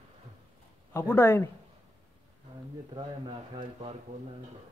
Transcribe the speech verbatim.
आप उड़ाए नहीं? हाँ ये तराया मैं आखिर आज पार खोलना है।